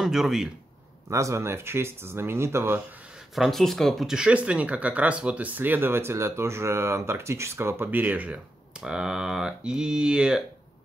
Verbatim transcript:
Дюрвиль, названная в честь знаменитого французского путешественника, как раз вот исследователя тоже антарктического побережья. И